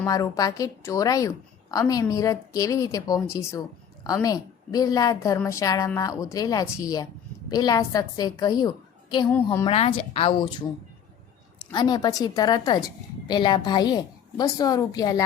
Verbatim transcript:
અમારું પાકીટ ચોરાયું, અમે મીરત કેવી રીતે પહોંચીશું? અમે બિરલા ધર્મશાળામાં ઉતરેલા છીએ. પેલા શખ્સે કહ્યું કે હું હમણાં જ આવું છું, અને પછી તરત જ પેલા ભાઈએ બસો રૂપિયા